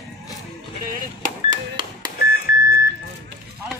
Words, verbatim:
Ready, ready.